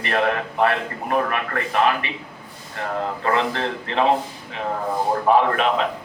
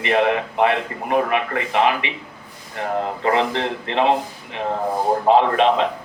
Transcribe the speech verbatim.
இந்தியாவில் ஆயிரத்தி முந்நூறு நாட்களை தாண்டி தொடர்ந்து தினமும் ஒரு நாள் விடாமல்